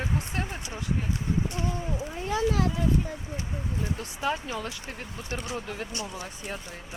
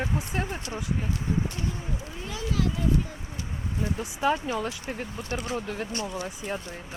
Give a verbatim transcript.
Перекусили трошки? Я недостатньо. Недостатньо, але ж ти від бутерброду відмовилась, я доїдаю.